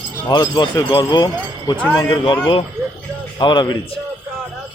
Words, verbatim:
ভারতবর্ষের গর্ব, পশ্চিমবঙ্গের গর্ব, হাওড়া ব্রিজ।